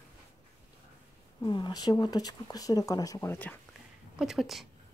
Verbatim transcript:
うん、仕事遅刻するから、そこらちゃん。こっちこっち。